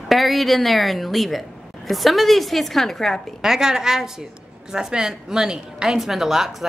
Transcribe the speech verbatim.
bury it in there and leave it. Because some of these taste kind of crappy. I got an attitude because I spent money. I didn't spend a lot because